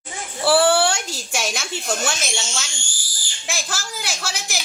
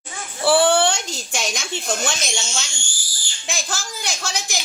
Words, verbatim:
โอ้ยดีใจนะพี่ประมวลได้รางวัลได้ท้องหรือได้คอลลาเจน